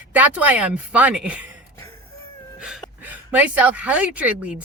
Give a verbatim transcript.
That's why I'm funny. My self-hatred leads